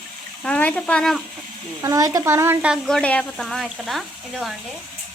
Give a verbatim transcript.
మనమైతే పనం మనమైతే పనం అంటాకు కూడా వేపుతున్నాం ఇక్కడ. ఇదిగోండి